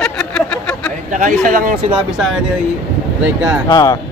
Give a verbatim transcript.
Tsaka isa lang ang sinabi sa akin ni Reka. Ah.